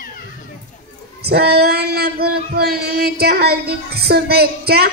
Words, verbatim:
सर्वांना गुरुपौर्णिमेच्या हार्दिक शुभेच्छा.